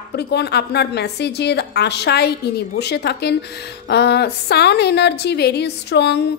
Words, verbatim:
Capricorn আপনার মেসেজের আশায় ইনি বসে থাকেন। সান এনার্জি ভেরি স্ট্রং,